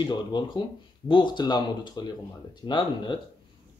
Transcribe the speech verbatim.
לא דוונכם בוחט למוד תخليهم ማለት נኣብነት